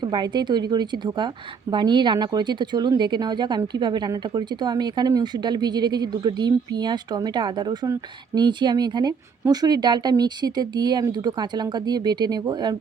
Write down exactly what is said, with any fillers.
তো বাড়িতেই তৈরি করেছি, ধোকা বানিয়েই রান্না করেছি। তো চলুন দেখে নেওয়া যাক আমি কীভাবে রান্নাটা করেছি। তো আমি এখানে মুসুর ডাল ভিজিয়ে রেখেছি, দুটো ডিম, পেঁয়াজ, টমেটো, আদা রসুন নিয়েছি। আমি এখানে মুসুরির ডালটা মিক্সিতে দিয়ে আমি দুটো কাঁচা লঙ্কা দিয়ে বেটে নেব।